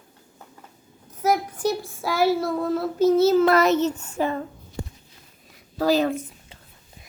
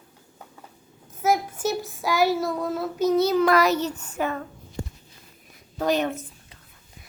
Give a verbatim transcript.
Це спеціально, воно піднімається. Давай я